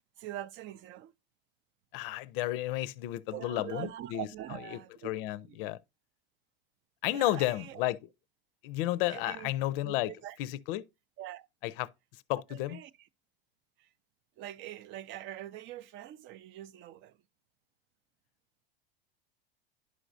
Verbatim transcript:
Ciudad Cenicero. Ah, they're amazing with the Lulabun, this uh, Yeah, Equatorian. Yeah, I know them. I Like, you know that I, I in know them like physically. yeah. I have spoke to That's them. great. Like, eh, like, are are they your friends or you just know them?